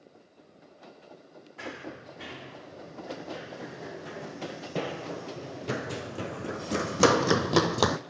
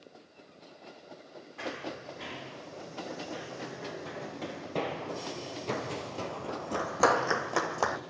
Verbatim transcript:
(no speech)